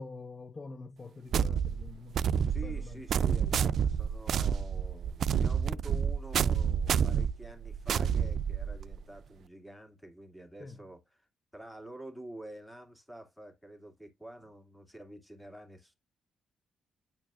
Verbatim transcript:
autonomo e forte di carattere. Sì, sì, sì, sono... ne ho avuto uno parecchi anni fa che, che era diventato un gigante, quindi adesso sì. Tra loro due e l'Amstaff credo che qua non, non si avvicinerà nessuno.